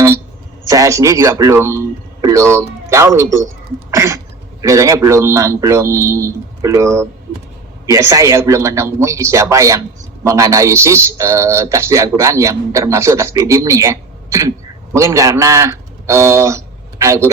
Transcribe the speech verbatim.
saya sendiri juga belum belum tahu itu. Kelihatannya belum belum belum ya saya belum menemui siapa yang menganalisis uh, tasbih Al-Quran yang termasuk tasbih dimni ya. Mungkin karena uh, Al-Quran